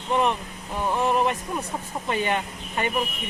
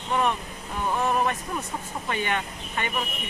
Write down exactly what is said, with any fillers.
বড় ওর বাইসে কোনো সব সপাইয়া খালি বড়